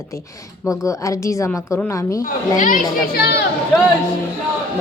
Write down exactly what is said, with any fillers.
मग अर्जी जमा करून आम्ही लाईनीला लागलो.